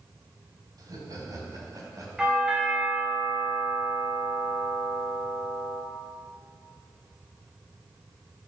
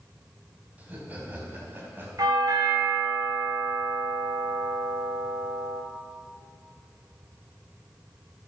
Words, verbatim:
(no speech)